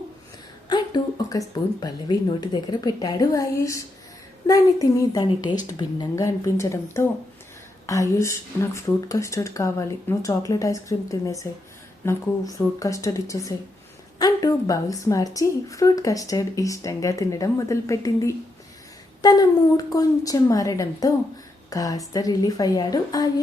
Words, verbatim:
అంటూ ఒక స్పూన్ పల్లవి నోటి దగ్గర పెట్టాడు ఆయుష్. దాన్ని తిని దాని టేస్ట్ భిన్నంగా అనిపించడంతో, ఆయుష్ నాకు ఫ్రూట్ కస్టర్డ్ కావాలి, నువ్వు చాక్లెట్ ఐస్ క్రీమ్ తినేసాయి, నాకు ఫ్రూట్ కస్టర్డ్ ఇచ్చేసాయి అంటూ బౌల్స్ మార్చి ఫ్రూట్ కస్టర్డ్ ఇష్టంగా తినడం మొదలుపెట్టింది. తన మూడ్ కొంచెం మారడంతో కాస్త రిలీఫ్ అయ్యాడు ఆయుష్.